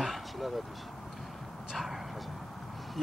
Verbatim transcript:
지나가듯이. 자.